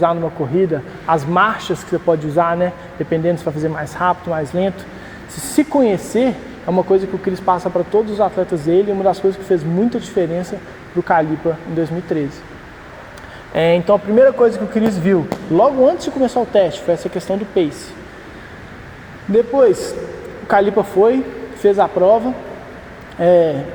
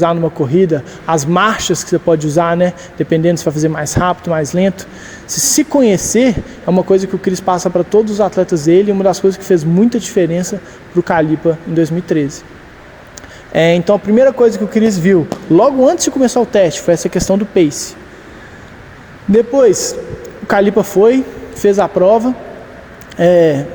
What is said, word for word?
usar numa corrida, as marchas que você pode usar, né? Dependendo se vai fazer mais rápido, mais lento. Se, se conhecer é uma coisa que o Cris passa para todos os atletas dele e uma das coisas que fez muita diferença para o Calipa em dois mil e treze. É, então a primeira coisa que o Cris viu logo antes de começar o teste foi essa questão do pace. Depois o Calipa foi, fez a prova. É,